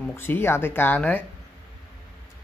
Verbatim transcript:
một xí a tê ca nữa đấy.